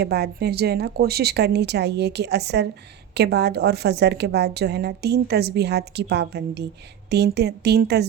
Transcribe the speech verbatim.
के बाद में जो है ना कोशिश करनी चाहिए कि असर के बाद और फ़जर के बाद जो है ना तीन तस्बीहात की पाबंदी तीन तीन तस्बीह